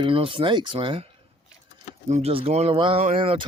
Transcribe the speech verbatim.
Them snakes, man. Them just going around in a